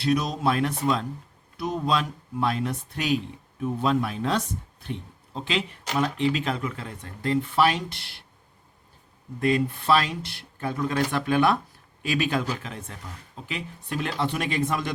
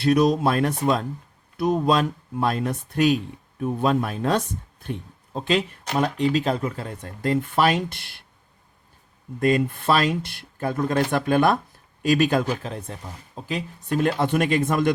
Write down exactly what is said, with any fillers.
zero minus ওয়াन to one minus three to one minus three okay मला A B calculate करायचं आहे then find then find calculate करायचं आपल्याला A B calculate करायचं आहे पहा ओके सिमिलर अजून एक एक्झाम्पल